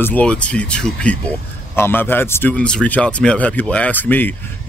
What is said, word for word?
loyalty to people. Um, I've had students reach out to me. I've had people ask me,